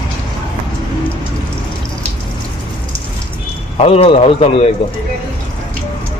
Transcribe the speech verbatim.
हळू हळू हळू चालू आहे एकदम.